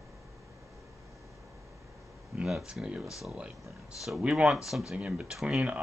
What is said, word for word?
And that's going to give us a light burn. So we want something in between.